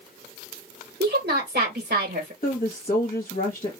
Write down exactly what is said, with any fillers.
He had not sat beside her for... So the soldiers rushed at